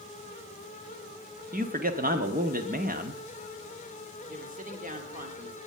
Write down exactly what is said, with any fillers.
You forget that I'm a wounded man. They were sitting down front.